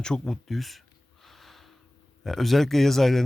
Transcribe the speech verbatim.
Çok mutluyuz. Yani özellikle yaz aylarında